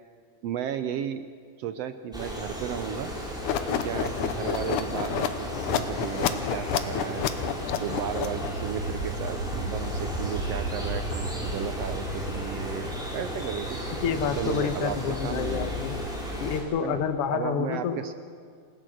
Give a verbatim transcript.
मैं यही सोचा कि मैं घर पे रहूँगा, तो क्या है कि घर वाले भी बार-बार पूछते थे कि क्या कर रहा है? तो बार-बार पूछेंगे फिर कि सर एकदम से कि ये क्या कर रहा है, कहीं से गलत आदत है कि ये ऐसे करके कुछ। ये बात तो तो बड़ी अब सच आपको बोली समझ भाई रहे हैं। आपने कि एक तो अगर बाहर अब अब मैं रहोगे तो आपके स